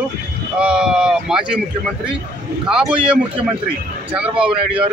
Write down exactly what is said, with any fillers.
మాజీ ముఖ్యమంత్రి కాబోయే ముఖ్యమంత్రి చంద్రబాబు నాయుడు గారు